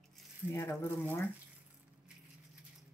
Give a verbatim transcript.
Let me add a little more.